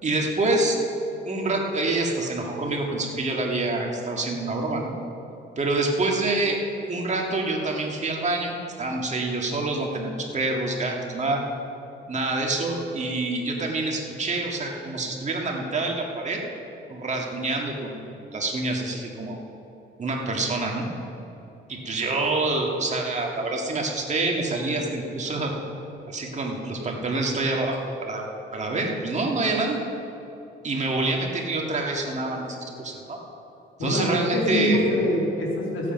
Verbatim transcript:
Y después, un rato, ella hasta se enojó conmigo, pensó que yo le había estado haciendo una broma, ¿no? Pero después de un rato yo también fui al baño, estábamos ahí yo solos, no tenemos perros, gatos, nada, nada de eso, y yo también escuché, o sea, como si estuvieran a mitad de la pared, rasguñando con las uñas así como una persona, ¿no? Y pues yo, o sea, la verdad sí me asusté, me salí hasta incluso así con los pantalones allá abajo para, para ver, pues no, no había nada. Y me volví a meter y otra vez sonaban esas cosas, ¿no? Entonces realmente... Esas veces